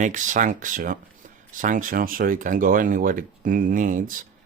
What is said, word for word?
make sanction, sanctions so it can go anywhere it needs.